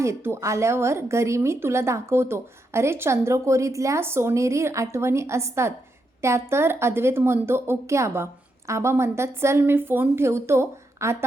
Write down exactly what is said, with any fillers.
आहे, तू आल्यावर घरी मी तुला दाखवतो. अरे चंद्रकोरीतल्या सोनेरी आठवणी असतात त्या तर. अद्वैत म्हणतो ओके आबा. आबा म्हणतात चल मी फोन ठेवतो आता.